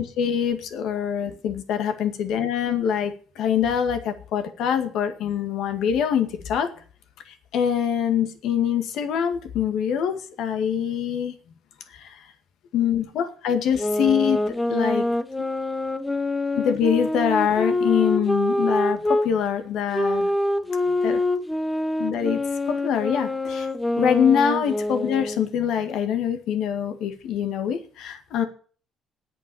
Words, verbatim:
relationships or things that happen to them, like kind of like a podcast, but in one video in TikTok. And in Instagram, in Reels, I mm, well, I just see like the videos that are in that are popular that that that it's popular. Yeah, right now it's popular something like I don't know if you know if you know it. Um,